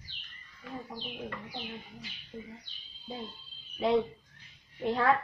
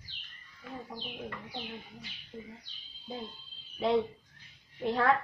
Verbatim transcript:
Không có gì nữa, cho nên phải làm đi hết. Đi, đi, đi hết.